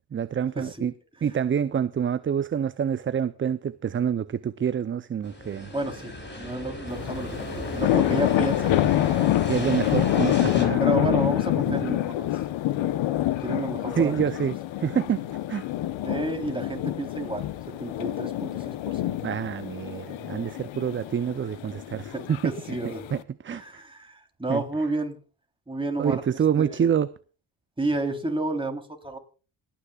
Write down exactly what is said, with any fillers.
La trampa. Sí. Y, y también cuando tu mamá te busca no está necesariamente pensando en lo que tú quieres, ¿no? Sino que... Bueno, sí, no, no, no pensamos en lo que ella piensa. Y es lo mejor. Pero bueno, vamos a confiar. Sí, yo sí. eh, y la gente piensa igual, setenta y tres punto seis por ciento. Ah, mira, han de ser puros latinos los de contestar. Sí, ¿verdad? No, muy bien, muy bien, Omar. Oye, pues estuvo muy chido. Sí, a este luego le damos otra